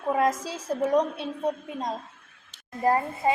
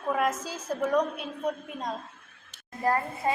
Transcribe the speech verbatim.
kurasi sebelum input final. Dan saya